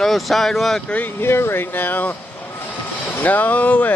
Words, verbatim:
No sidewalk right here right now. No way.